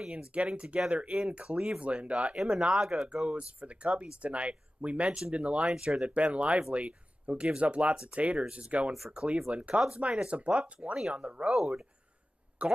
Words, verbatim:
getting together in Cleveland. Uh, Imanaga goes for the Cubbies tonight. We mentioned in the line share that Ben Lively, who gives up lots of taters, is going for Cleveland. Cubs minus a buck twenty on the road.